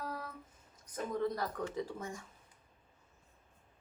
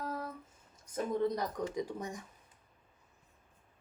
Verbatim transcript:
समोरून दाखवते तुम्हाला.